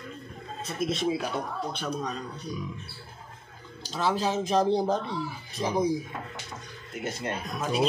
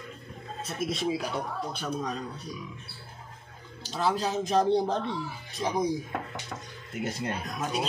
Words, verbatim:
sa tigas mo ikatok, huwag sa mga ano kasi. Hmm. Marami sa akin sabi niyang bali. Kasi ako eh. Tigas nga eh.